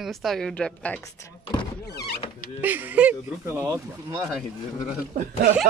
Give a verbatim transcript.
Stavio u džep ekstra. Druga na odmah. Majde, brate.